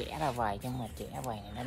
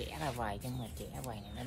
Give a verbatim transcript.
Trẻ ra vài nhưng mà trẻ vài này nó